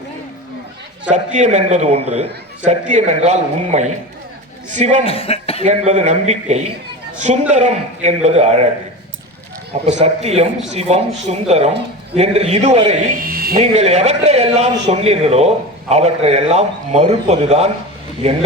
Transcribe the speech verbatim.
சத்தியம் என்பது ஒன்று, சத்தியம் என்றால் உண்மை, சிவம் என்பது நம்பிக்கை, சுந்தரம் என்பது அழகு. அப்ப சத்தியம், சிவம், சுந்தரம் என்று இதுவரை நீங்கள் எவற்றை எல்லாம் சொன்னீர்களோ அவற்றை எல்லாம் மறுப்பதுதான்